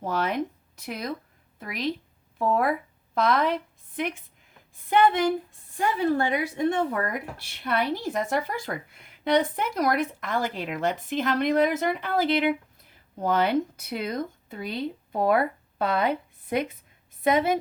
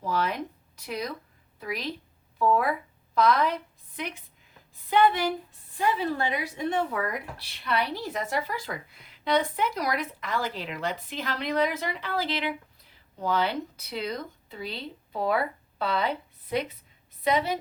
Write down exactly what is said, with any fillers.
One, two, three, four, five, six, seven. Seven letters in the word Chinese. That's our first word. Now the second word is alligator. Let's see how many letters are in alligator. One, two, three, four, five, six, seven,